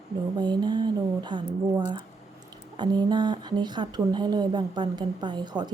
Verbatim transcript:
ดูใบหน้าดูฐานบัวอันนี้หน้าอันนี้ขาดทุนให้เลยแบ่งปันกันไปขอ